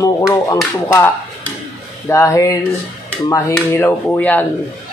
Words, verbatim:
Kumukulo ang suka dahil mahihilaw po yan.